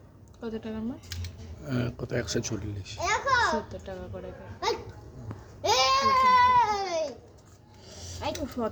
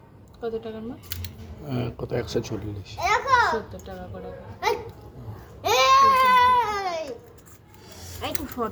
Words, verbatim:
কত টাকার মাছ? কত একশো চল্লিশ সত্তর টাকা করে।